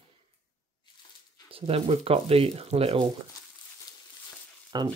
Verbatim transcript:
So then we've got the little ant